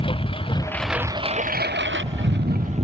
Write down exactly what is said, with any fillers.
(no speech)